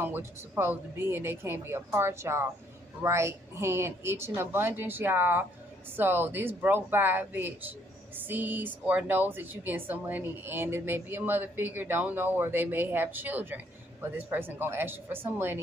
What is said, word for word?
what you're supposed to be, and they can't be apart, y'all. Right hand itch in abundance, y'all. So this broke by bitch sees or knows that you get some money, and it may be a mother figure, don't know, or they may have children, but this person gonna ask you for some money.